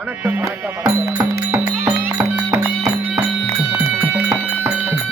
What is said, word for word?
வணக்கம் வணக்கம் வணக்கம்